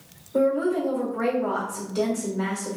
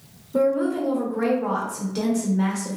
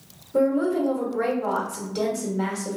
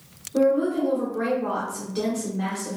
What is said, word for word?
We were moving over gray rocks of dense and massive